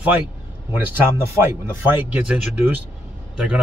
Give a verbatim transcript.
fight when it's time to fight. When the fight gets introduced, they're going to